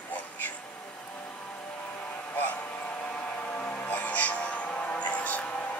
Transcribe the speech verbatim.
watch. But are you sure? Yes.